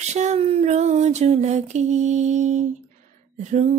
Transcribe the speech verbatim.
వర్షం రోజులకి రూ